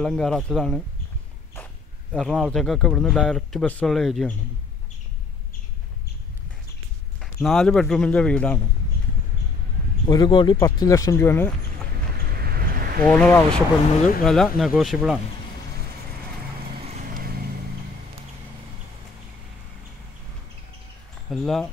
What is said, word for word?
വെള്ളം കയറാത്തതാണ്. എറണാകുളത്തേക്കൊക്കെ ഇവിടുന്ന് ഡയറക്റ്റ് ബസ്സുള്ള ഏരിയയാണ്. നാല് ബെഡ്റൂമിൻ്റെ വീടാണ്. ഒരു കോടി പത്ത് ലക്ഷം രൂപയാണ് ഓണർ ആവശ്യപ്പെടുന്നത്. വില നെഗോഷ്യബിളാണ്. എല്ലാ